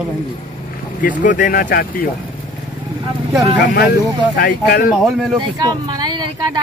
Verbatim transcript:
किसको देना चाहती हो? कमल साइकिल माहौल में लोग किसको